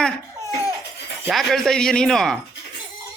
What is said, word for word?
ಯಾಕೆ ಹೇಳ್ತಾ ಇದೀಯ ನೀನು?